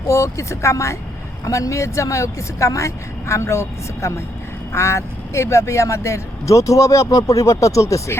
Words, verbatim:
ও কিছু কামায়, আমার মেয়ের জামাইও কিছু কামায়, আমরাও কিছু কামাই। আর এইভাবেই আমাদের যৌথভাবে আপনার পরিবারটা চলতেছে।